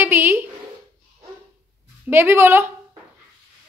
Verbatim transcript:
baby baby बोलो